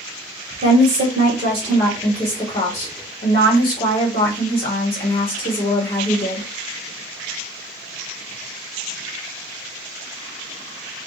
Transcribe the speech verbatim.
Then the sick knight dressed him up and kissed the cross. Anon his squire brought him his arms and asked his lord how he did.